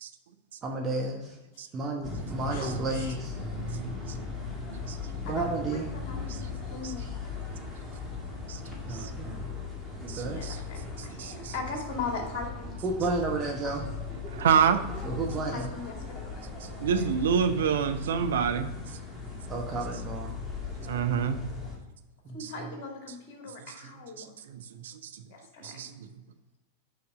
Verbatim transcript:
Amadeus, Mon Mono Blaze, Gravity. Good. I guess from all that party. Who playing over there, Joe? Huh? So who playing? Just Louisville and somebody. Oh, college ball. Mm-hmm. I'm typing on the computer. Ow. Yesterday.